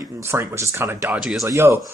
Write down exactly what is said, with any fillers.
Frank was just kind of dodgy. It's like, yo,